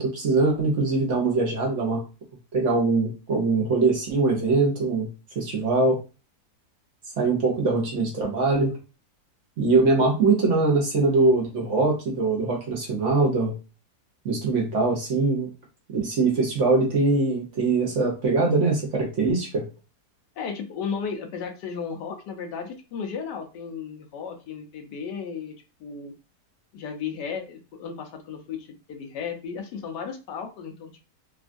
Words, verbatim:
tô precisando, inclusive, dar uma viajada, dar uma, pegar um, algum rolê assim, um evento, um festival, sair um pouco da rotina de trabalho. E eu me amarro muito na, na cena do, do rock, do, do rock nacional, do, do instrumental, assim. Esse festival, ele tem, tem essa pegada, né? Essa característica. É, tipo, o nome, apesar de seja um rock, na verdade, é tipo, no geral, tem rock, M P B, tipo, já vi rap, ano passado quando eu fui, tipo, teve rap, e assim, são vários palcos, então, tipo,